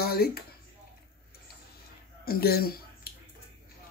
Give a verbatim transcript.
garlic, and then